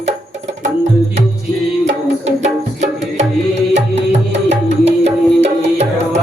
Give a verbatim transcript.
(no speech)